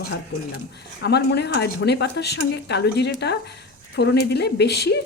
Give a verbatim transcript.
ব্যবহার করলাম। আমার মনে হয় ধনেপাতার সঙ্গে কালো জিরেটা ফোড়নে দিলে বেশি